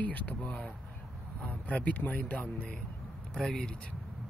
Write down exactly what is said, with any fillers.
чтобы пробить мои данные, проверить.